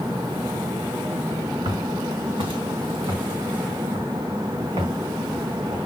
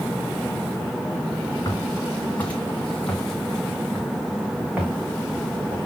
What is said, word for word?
(no speech)